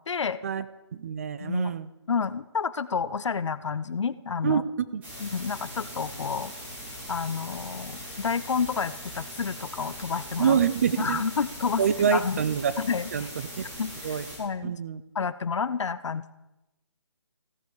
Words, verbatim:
て、はい、ね、うん。うん、なんかちょっとおしゃれな感じに、あの、うん、なんかちょっとこう、あの、大根とかで作った鶴とかを飛ばしてもらう。飛ばしてもらう。感がちゃんとすごい。はい。うん、洗ってもらうみたいな感じ。